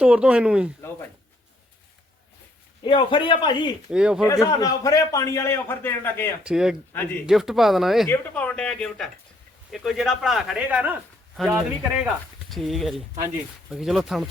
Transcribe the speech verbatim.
ਤੋੜ ਦੋ ਇਹਨੂੰ ਵੀ ਲਓ ਭਾਈ ਇਹ ਆਫਰ ਹੀ ਆ ਭਾਜੀ ਇਹ ਆਫਰ ਗਿਫਟ ਆਫਰ ਹੈ ਪਾਣੀ ਵਾਲੇ ਆਫਰ ਦੇਣ ਲੱਗੇ ਆ ਠੀਕ ਹੈ ਹਾਂਜੀ ਗਿਫਟ ਪਾ ਦੇਣਾ ਇਹ ਗਿਫਟ ਪਾਉਣ ਦੇ ਆ ਗਿਫਟ ਇਹ ਕੋਈ ਜਿਹੜਾ ਭਰਾ ਖੜੇਗਾ ਨਾ ਯਾਦ ਵੀ ਕਰੇਗਾ ਠੀਕ ਹੈ ਜੀ ਹਾਂਜੀ ਬਾਕੀ ਚਲੋ ਥਣ